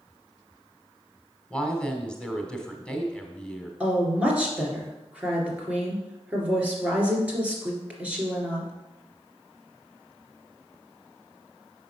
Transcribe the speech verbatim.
Why then is there a different date every year? Oh, much better, cried the Queen, her voice rising to a squeak as she went on.